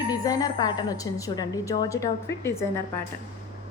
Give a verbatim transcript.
Designer pattern వచ్చింది చూడండి, georgette outfit designer pattern.